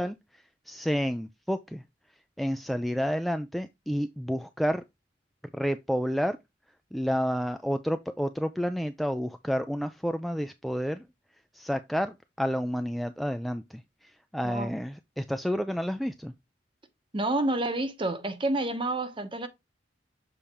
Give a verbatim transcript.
se enfoque en salir adelante y buscar repoblar la, otro, otro planeta o buscar una forma de poder sacar a la humanidad adelante. Wow. Eh, ¿estás seguro que no la has visto? No, no la he visto. Es que me ha llamado bastante la